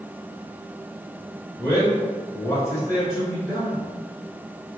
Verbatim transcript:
Well, what is there to be done?